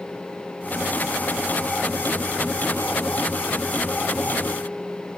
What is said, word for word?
(no speech)